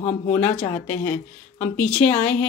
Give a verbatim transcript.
हम होना चाहते हैं। हम पीछे आए हैं